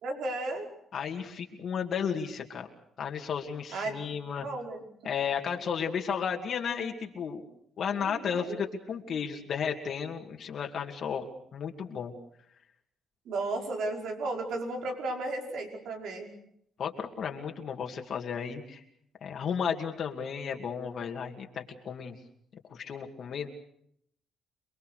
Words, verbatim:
Aham. Aí fica uma delícia, cara. Carne de solzinho em Ai, cima. bom, né? É, a carne de solzinho é bem salgadinha, né? E tipo, a nata, ela fica tipo um queijo derretendo em cima da carne de sol. Muito bom. Nossa, deve ser bom. Depois eu vou procurar uma receita pra ver. Pode procurar, é muito bom pra você fazer aí. É, arrumadinho também é bom, velho. A gente aqui come, eu costumo comer.